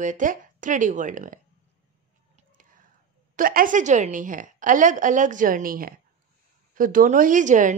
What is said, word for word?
हुए थे three D world में। तो ऐसे जर्नी है, अलग अलग जर्नी है। तो दोनों ही जर्नी